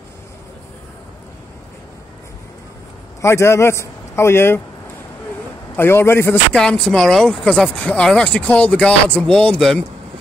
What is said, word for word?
Hi Dermot, how are you? Are you all ready for the scan tomorrow? Because I've, I've actually called the guards and warned them